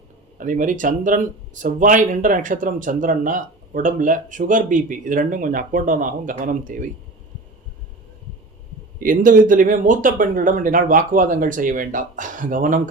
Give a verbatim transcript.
அதே மாதிரி சந்திரன் செவ்வாய் நின்ற நட்சத்திரம் சந்திரன்னா உடம்புல சுகர் பிபி இது ரெண்டும் கொஞ்சம் அப் அண்ட் டவுன் ஆகும், கவனம் தேவை. எந்த விதத்துலையுமே மூத்த பெண்களிடம் இன்றைய நாள் வாக்குவாதங்கள் செய்ய வேண்டாம், கவனம்